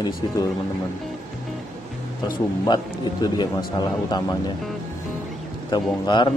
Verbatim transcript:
di situ teman-teman, tersumbat. Itu dia masalah utamanya. Kita bongkar.